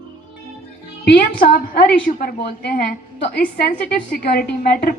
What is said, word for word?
PM साहब हर issue पर बोलते हैं, तो इस सेंसिटिव सिक्योरिटी मैटर